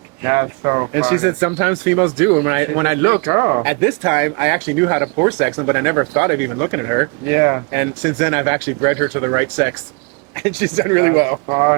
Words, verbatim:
That's so funny. And she said sometimes females do. And when I, when I looked, at this time, I actually knew how to pour sex them, but I never thought of even looking at her. Yeah. And since then, I've actually bred her to the right sex. And she's done really That's well. Fun.